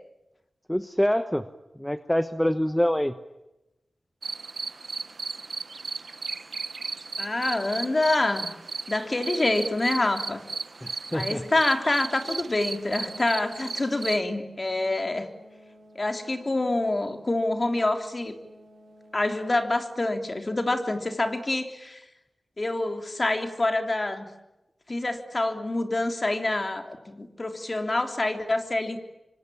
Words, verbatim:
Tudo certo. Como é que tá esse Brasilzão aí? Ah, anda daquele jeito, né, Rafa? Mas tá, tá, tá tudo bem, tá, tá, tá tudo bem. É, eu acho que com, com o home office ajuda bastante, ajuda bastante. Você sabe que eu saí fora da... Fiz essa mudança aí na profissional, saí da C L T